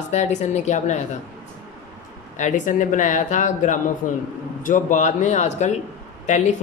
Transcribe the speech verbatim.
Edison ने क्या बनाया था? एडिसन ने बनाया था ग्रामोफोन, जो बाद में आजकल टेलीफोन